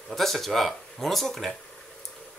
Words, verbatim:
私たちはものすごくね